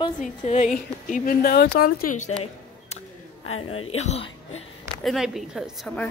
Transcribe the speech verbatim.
fuzzy today, even though it's on a Tuesday. I have no idea why. It might be because it's summer.